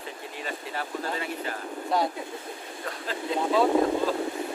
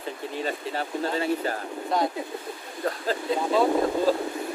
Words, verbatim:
Sa chinilas, tinapon na rin ang isa. Saan? Tinapon?